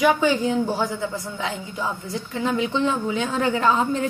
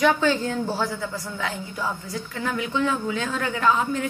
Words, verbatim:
जो आपको यकीनन बहुत ज़्यादा पसंद आएंगी, तो आप विजिट करना बिल्कुल ना भूलें। और अगर आप मेरे